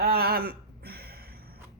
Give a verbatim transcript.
Um,